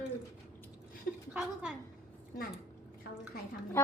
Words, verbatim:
เขาคือใครนั่นเขาคือใครทำ